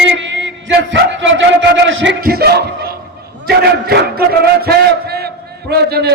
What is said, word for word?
যে ছাত্র জনতা যারা শিক্ষিত, যাদের যোগ্যতা রয়েছে, প্রয়োজনে